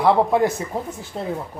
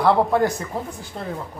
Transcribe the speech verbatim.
O rabo aparecer. Conta essa história aí, Marcos.